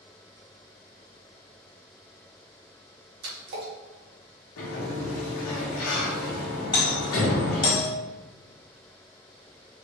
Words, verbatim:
(no speech)